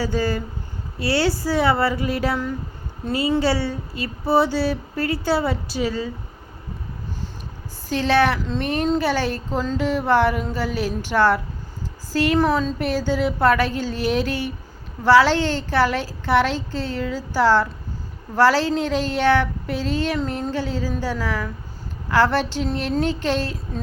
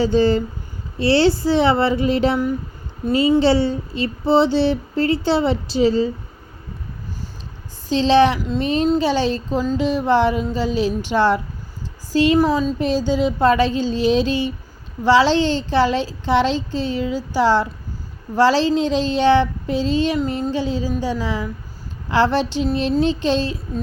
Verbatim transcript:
இயேசு அவர்களிடம், நீங்கள் இப்போது பிடித்தவற்றில் சில மீன்களை கொண்டு வாருங்கள் என்றார். சீமோன் பேதுரு படகில் ஏறி வலையை கலை கரைக்கு இழுத்தார். வலை நிறைய பெரிய மீன்கள் இருந்தன. அவற்றின் எண்ணிக்கை